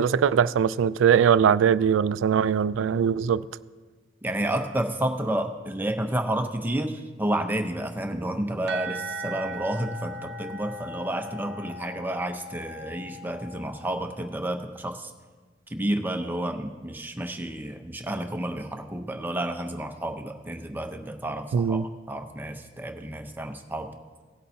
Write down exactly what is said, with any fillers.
دراسة كانت أحسن مثلا ابتدائي ولا إعدادي ولا ثانوي ولا إيه بالظبط؟ يعني هي اكتر فتره اللي هي كان فيها حوارات كتير هو اعدادي بقى، فاهم؟ اللي هو انت بقى لسه بقى مراهق، فانت بتكبر، فاللي هو بقى عايز تجرب كل حاجه بقى، عايز تعيش بقى، تنزل مع اصحابك، تبدا بقى تبقى شخص كبير بقى، اللي هو مش ماشي، مش اهلك هم اللي بيحركوك بقى، اللي هو لا انا هنزل مع اصحابي بقى، تنزل بقى تبدا تعرف صحابك، مم. تعرف ناس، تقابل ناس، تعمل صحاب.